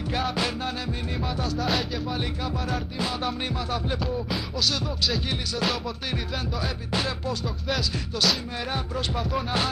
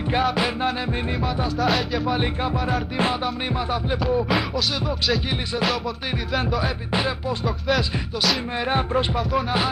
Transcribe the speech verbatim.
Περνάνε μηνύματα στα εγκεφαλικά παραρτήματα, μνήματα βλέπω. Ως εδώ ξεχύλισε το ποτήρι, δεν το επιτρέπω στο χθες. Το σήμερα προσπαθώ να